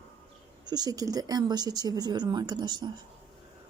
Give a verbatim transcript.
Şu şekilde en başa çeviriyorum arkadaşlar.